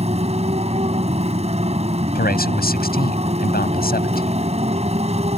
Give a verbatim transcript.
Teresa was sixteen and Bound was seventeen.